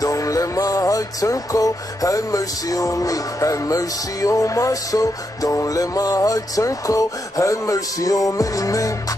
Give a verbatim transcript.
Don't let my heart turn cold. Have mercy on me, have mercy on my soul. Don't let my heart turn cold. Have mercy on me, man.